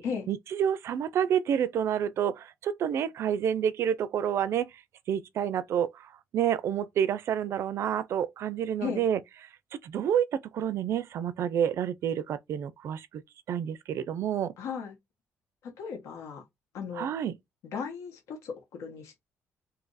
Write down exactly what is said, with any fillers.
ええ、日常を妨げてるとなると、ちょっとね、改善できるところはね、していきたいなと、ね、思っていらっしゃるんだろうなと感じるええ。ので、ちょっとどういったところでね、妨げられているかっていうのを詳しく聞きたいんですけれども。はい。例えば、あの、はい。ライン 一つ送るにし